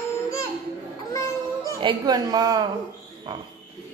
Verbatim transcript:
Egg வேணுமா?